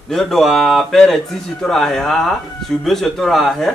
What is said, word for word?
Nĩ ũndũ wa pellets ici tũrahe haha, cumbĩ ũcio tũrahe